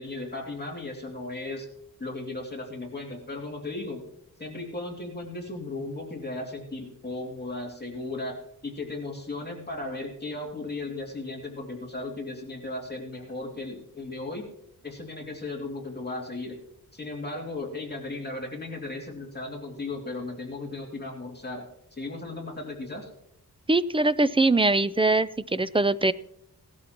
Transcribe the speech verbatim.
de, de papi y mami, y eso no es lo que quiero hacer a fin de cuentas. Pero como te digo, siempre y cuando tú encuentres un rumbo que te haga sentir cómoda, segura y que te emocione para ver qué va a ocurrir el día siguiente, porque tú sabes que el día siguiente va a ser mejor que el, el de hoy, ese tiene que ser el rumbo que tú vas a seguir. Sin embargo, hey, Caterina, la verdad que me encantaría seguir hablando contigo, pero me temo que tengo que ir a almorzar. ¿Seguimos hablando más tarde quizás? Sí, claro que sí, me avisas si quieres cuando te